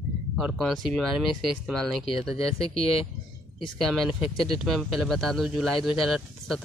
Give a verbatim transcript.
और कौन सी बीमारी में इसका इस्तेमाल नहीं किया जाता। जैसे कि ये इसका मैन्युफैक्चर डेट मैं पहले बता दूं, जुलाई दो हज़ार सत्रह